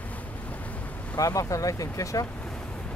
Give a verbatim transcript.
Karl macht dann gleich den Kescher.